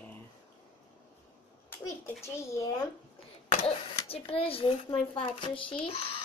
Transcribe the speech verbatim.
Uite ce e. Ce prăjit mai face și